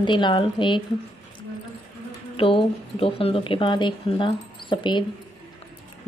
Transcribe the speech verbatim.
फंदे लाल एक, दो दो फंदों के बाद एक फंदा सफ़ेद,